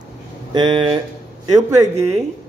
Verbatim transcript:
É, eu peguei